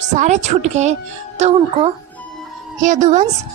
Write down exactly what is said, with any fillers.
सारे छूट गए तो उनको यदुवंश